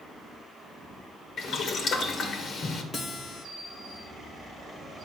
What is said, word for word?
(no speech)